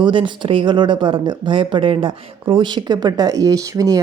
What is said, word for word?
ദൂതൻ സ്ത്രീകളോട് പറഞ്ഞു, ഭയപ്പെടേണ്ട, ക്രൂശിക്കപ്പെട്ട യേശുവിനെ